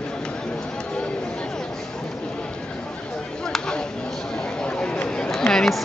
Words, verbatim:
Yani